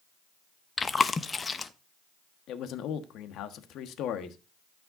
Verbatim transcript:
It was an old greenhouse of three stories.